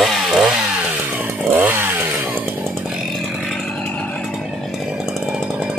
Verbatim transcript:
(no speech)